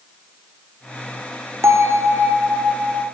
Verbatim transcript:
(no speech)